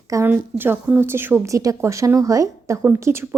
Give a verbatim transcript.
কারণ যখন হচ্ছে সবজিটা কষানো হয় তখন কিছু